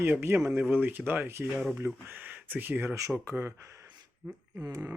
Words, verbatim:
І об'єми невеликі, да, які я роблю цих іграшок.